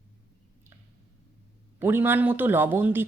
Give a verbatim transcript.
পরিমাণ মতো লবণ দিচ্ছি।